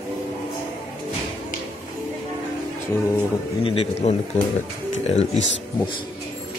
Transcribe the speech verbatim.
So ini Decathlon dekat K L East Mosque.